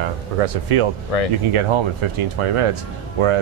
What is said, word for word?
Progressive Field, right. You can get home in fifteen, twenty minutes, whereas